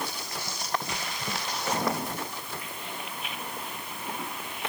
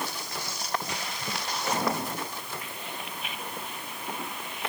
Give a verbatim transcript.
(no speech)